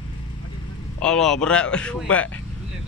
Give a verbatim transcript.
Allah berat, Mbak.